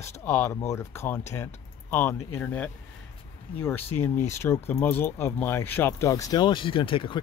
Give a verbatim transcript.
automotive content on the internet. You are seeing me stroke the muzzle of my shop dog Stella. She's going to take a quick